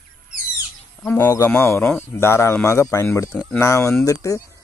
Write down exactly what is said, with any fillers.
அமோகமாக வரும். தாராளமாக பயன்படுத்துங்க. நான் வந்துட்டு